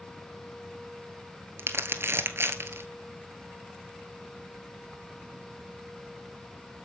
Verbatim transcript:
(no speech)